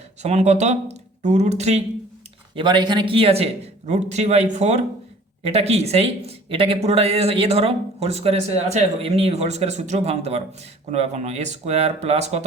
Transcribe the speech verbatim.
সমান কত two root three. এবার এখানে কি আছে রুট থ্রি বাই ফোর, এটা কি সেই এটাকে পুরোটা এ ধরো হোল স্কোয়ারে আছে, এমনি হোল স্কোয়ারের সূত্রও ভাঙতে পারো, কোনো ব্যাপার নয়। এ স্কোয়ার প্লাস কত